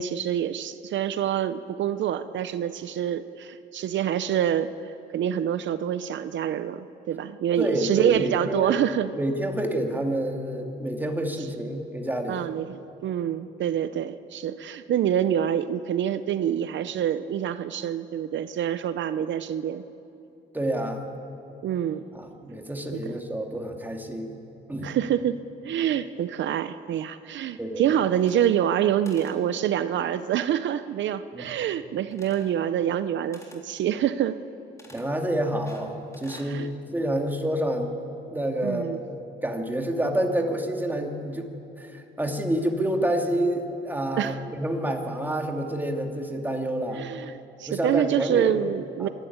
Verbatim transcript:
其实也是虽然说不工作，但是呢，其实时间还是肯定很多时候都会想家人了，对吧？因为时间也比较多。每天会给他们，每天会视频给家里。啊，每天，嗯，对对对，是。那你的女儿，你肯定对你还是印象很深，对不对？虽然说爸没在身边。对呀、啊。嗯。啊，每次视频的时候都很开心。很可爱，哎呀，挺好的。你这个有儿有女啊，我是两个儿子，没有，没没有女儿的，养女儿的福气。两个儿子也好，其实虽然说上那个感觉是这样，但是在过新西兰你就啊，悉尼就不用担心啊，给他们买房啊什么之类的这些担忧了。是，但是就是。